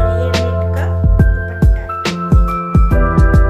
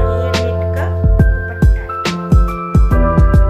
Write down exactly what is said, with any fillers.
ये नेट का दुपट्टा है।